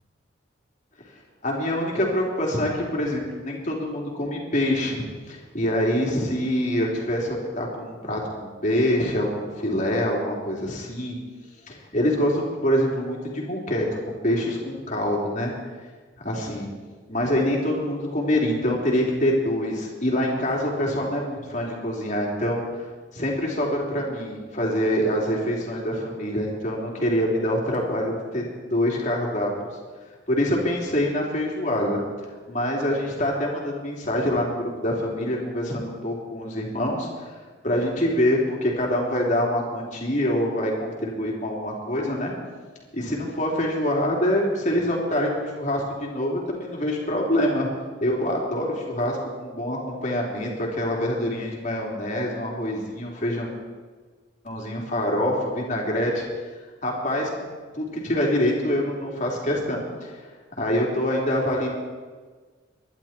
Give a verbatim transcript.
A minha única preocupação é que, por exemplo, nem todo mundo come peixe. E aí, se eu tivesse que optar por um prato com peixe, um filé, alguma coisa assim, eles gostam, por exemplo, muito de moqueca, com peixes com caldo, né? Assim, mas aí nem todo mundo comeria, então eu teria que ter dois. E lá em casa o pessoal não é muito fã de cozinhar, então sempre sobra para mim fazer as refeições da família, então eu não queria me dar o trabalho de ter dois cardápios. Por isso eu pensei na feijoada, mas a gente está até mandando mensagem lá no grupo da família, conversando um pouco com os irmãos, para a gente ver, porque cada um vai dar uma quantia ou vai contribuir com alguma coisa, né? E se não for a feijoada, se eles optarem por churrasco de novo, eu também não vejo problema. Eu adoro churrasco com um bom acompanhamento, aquela verdurinha de maionese, um arrozinho, um feijãozinho, farofa, vinagrete. Rapaz, tudo que tiver direito eu não faço questão. Aí eu estou ainda avaliando